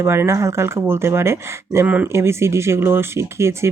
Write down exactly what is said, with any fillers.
পারে না, হালকা হালকা বলতে পারে, যেমন এবিসিডি সেগুলো শিখিয়েছি।